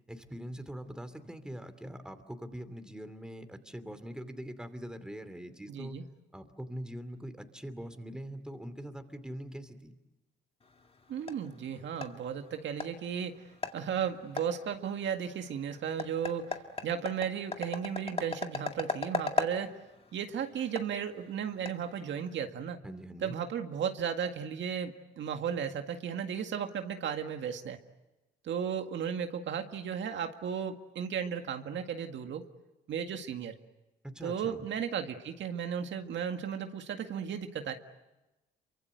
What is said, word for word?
Experience से थोड़ा बता सकते हैं कि अ, क्या आपको कभी अपने जीवन में अच्छे बॉस मिले? क्योंकि देखिए काफ़ी ज़्यादा रेयर है ये चीज़, जी, तो जी। आपको अपने जीवन में कोई अच्छे बॉस मिले हैं, तो उनके साथ आपकी ट्यूनिंग कैसी थी? हुँ, जी हाँ, बहुत हद तक कह लीजिए कि अह, बॉस का कहूँ या देखिए सीनियर्स का जो जहाँ पर मेरी कहेंगे मेरी इंटर्नशिप जहाँ पर थी, वहाँ पर ये था कि जब मेरे ने मैंने वहाँ पर जॉइन किया था ना, हाँ जी, हाँ तब जी। वहाँ पर बहुत ज़्यादा कह लीजिए माहौल ऐसा था कि है ना, देखिए सब अपने-अपने कार्य में व्यस्त हैं। तो उन्होंने मेरे को कहा कि जो है आपको इनके अंडर काम करना है, कह लिए दो लोग, मेरे जो सीनियर। अच्छा, अच्छा। तो मैंने कहा कि ठीक है, मैंने उनसे मैं उनसे मतलब पूछता था कि मुझे ये दिक्कत आ